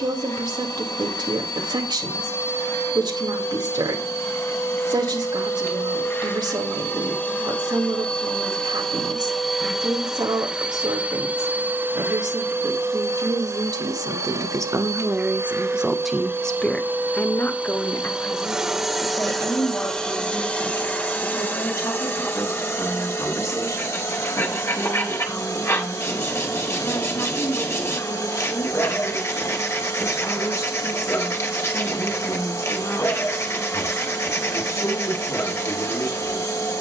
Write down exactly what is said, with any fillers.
feels imperceptibly to affections which cannot be stirred. Such is God's will, ever so lightly, without some little power of happiness, and through the subtle absorbance of your sympathy, He infuses into you something of His own hilarious and exulting spirit. I am not going at present to say any more upon these subjects, because they are proper topics for some more conversation, like the scheme of Ptolemy's navigation. But I shall conclude by the sweet resolution which I wish to conceal in these moments alone. I speak with sensitivity